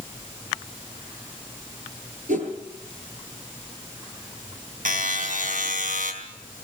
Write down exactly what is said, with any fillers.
(no speech)